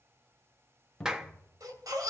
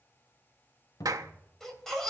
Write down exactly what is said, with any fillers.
(no speech)